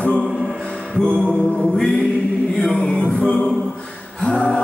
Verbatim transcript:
Who, who, we, you, who,